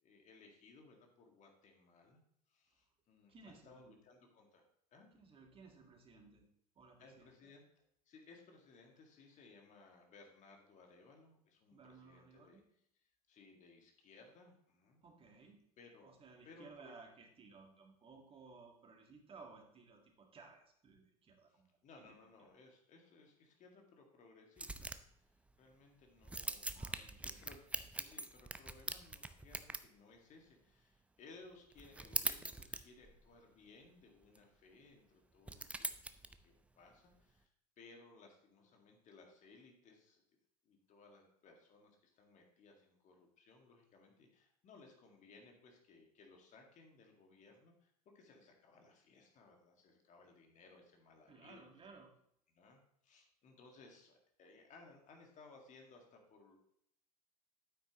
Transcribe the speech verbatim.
eh, elegido, ¿verdad?, por Guatemala, mm, ¿Quién ha es estado el luchando contra ¿ah? quién es el quién es el presidente o la El presidenta? presidente sí, es presidente, sí, se llama Bernardo Arévalo, es un ¿Bernardo presidente de Arévalo? sí, de izquierda, ujú, Okey. O pero sea, ¿de pero por izquierda qué estilo? ¿Tampoco progresista o estilo tipo Chávez, de izquierda, como no, no, no, tipo no, Chávez? es es es izquierda, pero progresista. Realmente no Ah, okey. el pro sí, sí, pero el problema no realmente no es ese. Ellos quieren el gobierno, pues, quiere actuar bien, de buena fe, entre todo lo que lo que pasa, pero lastimosamente las élites y todas las personas que están metidas en corrupción, lógicamente, no les conviene, pues, que que los saquen del gobierno, porque se les acaba la fiesta, ¿verdad? Se les acaba el dinero, ese mal habido, Claro, claro. ¿verdad? Entonces, eh, han han estado haciendo hasta por